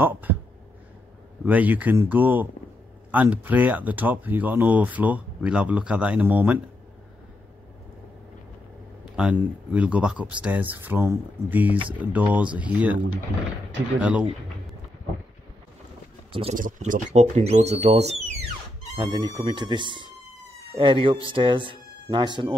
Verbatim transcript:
top where you can go and pray at the top. You got an overflow. We'll have a look at that in a moment, and we'll go back upstairs from these doors here. Hello. Opening loads of doors, and then you come into this area upstairs, nice and open.